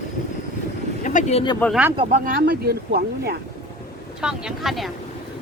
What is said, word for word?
ยังไม่ยืนจะบ่งามกับบ่งามไม่ยืนขวางอยู่เนี่ยช่องยังคันเนี่ย